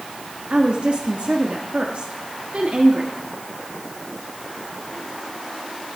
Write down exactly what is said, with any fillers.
I was disconcerted at first, then angry.